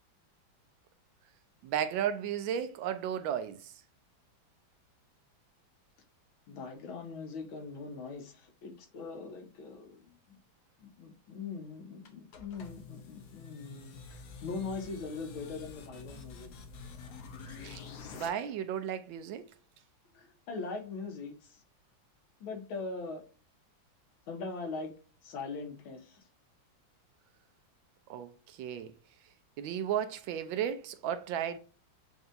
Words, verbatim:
Background music or no noise? Background music and no noise. It's uh, like uh, no noise is always better than the background music. Why? You don't like music? I like musics, but uh, sometimes I like silentness. Okay. Rewatch favorites or try